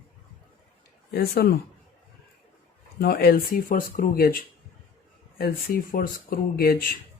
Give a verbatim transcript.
Yes or no? Now L C for screw gauge. L C for screw gauge.